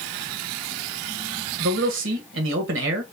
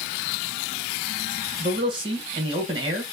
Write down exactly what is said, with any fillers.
But we'll see in the open air.